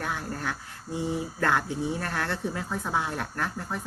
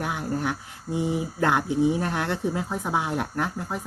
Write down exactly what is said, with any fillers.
ได้นะคะมีดาบอย่างนี้นะคะก็คือไม่ค่อยสบายแหละนะไม่ค่อย